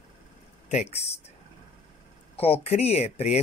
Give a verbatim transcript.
Tekst. Ko krije prije